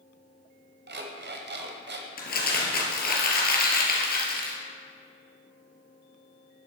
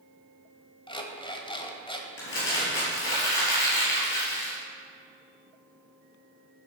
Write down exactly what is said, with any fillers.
(no speech)